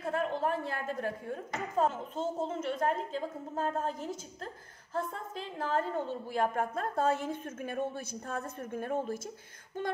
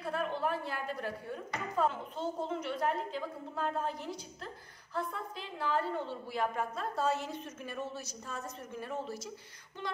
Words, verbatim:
kadar olan yerde bırakıyorum. Çok fazla soğuk olunca özellikle bakın bunlar daha yeni çıktı. Hassas ve narin olur bu yapraklar. Daha yeni sürgünler olduğu için, taze sürgünler olduğu için bunlar